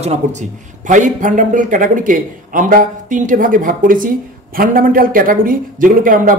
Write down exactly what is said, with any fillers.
আলোচনা করছি। Five fundamental ক্যাটাগরিকে আমরা তিনটে ভাগে ভাগ করেছি। ফান্ডামেন্টাল ক্যাটাগরি যেগুলোকে আমরা